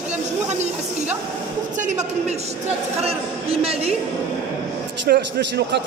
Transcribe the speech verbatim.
على مجموعه من الاسئله وبالتالي ما كملش حتى التقرير المالي. شنو شنو شي نقاط